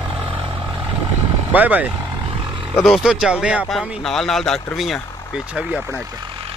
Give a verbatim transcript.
Bye bye. तो दोस्तों चलते हैं, आप नाल नाल डॉक्टर भी हैं, पेछा भी अपना एक।